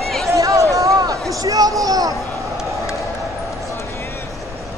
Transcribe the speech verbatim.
Ishi Yama! Ishi Yama!